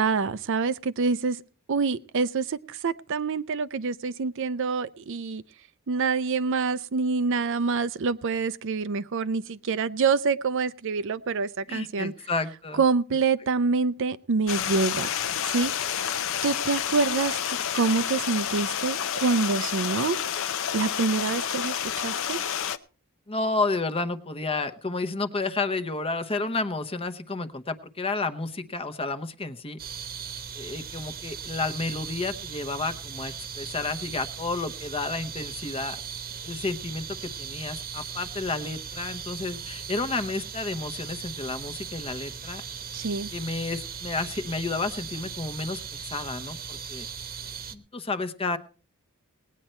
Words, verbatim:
Nada, ¿sabes? Que tú dices, uy, esto es exactamente lo que yo estoy sintiendo y nadie más ni nada más lo puede describir mejor, ni siquiera yo sé cómo describirlo, pero esta canción Exacto. completamente me llega, ¿sí? ¿Tú te acuerdas cómo te sentiste cuando sonó la primera vez que la escuchaste? No, de verdad no podía, como dices, no podía dejar de llorar, o sea, era una emoción así como encontrar, porque era la música, o sea, la música en sí, eh, como que la melodía te llevaba como a expresar así a todo lo que da la intensidad, el sentimiento que tenías, aparte la letra, entonces era una mezcla de emociones entre la música y la letra Sí, que me es me hace me ayudaba a sentirme como menos pesada, ¿no? Porque tú sabes, cada